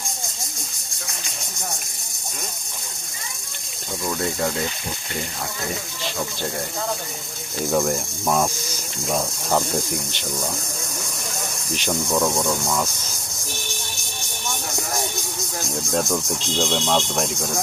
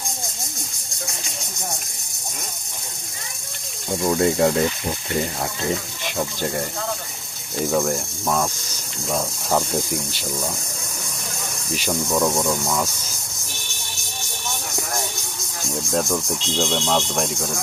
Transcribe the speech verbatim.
রোডে গার্ডে পথে হাটে সব জায়গায় এইভাবে মাছ আমরা ছাড়তেছি ইনশাল্লাহ। ভীষণ বড় বড় মাছ, ভেতর থেকে কিভাবে মাছ বাইর করে